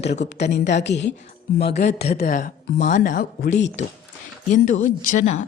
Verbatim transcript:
ಚಂದ್ರಗುಪ್ತನಿಂದಾಗಿ ಮಗಧದ ಮಾನ ಉಳಿಯಿತು ಎಂದು ಜನ